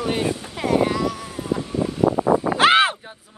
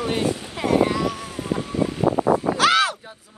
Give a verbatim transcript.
Oh!